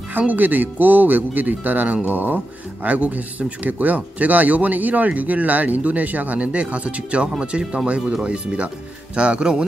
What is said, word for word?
한국에도 있고 외국에도 있다라는 거 알고 계셨으면 좋겠고요. 제가 요번에 일월 육일 날 인도네시아 갔는데 가서 직접 한번 채집도 한번 해보도록 하겠습니다. 자, 그럼 오늘